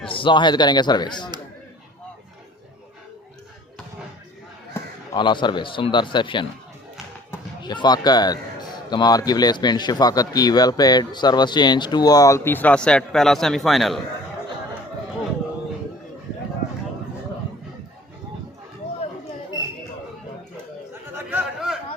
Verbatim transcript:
जाहिद करेंगे सर्विस, आला सर्विस, सुंदर सेप्शन, शफाकत, कमाल की प्लेसमेंट शफाकत की, well played, service change, to all, तीसरा सेट, पहला सेमीफाइनल।